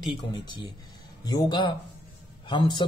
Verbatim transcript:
ठीक होनी चाहिए। योगा हम सब